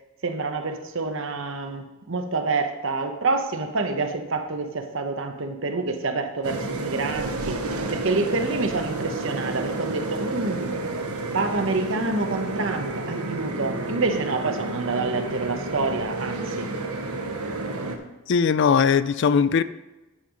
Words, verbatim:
sembra una persona molto aperta al prossimo, e poi mi piace il fatto che sia stato tanto in Perù, che sia aperto verso i migranti, perché lì per lì mi sono impressionata, perché ho detto mmm, parla americano con Trump, aiuto. Invece no, poi sono andata a leggere la storia, anzi. Sì, no, è diciamo un periodo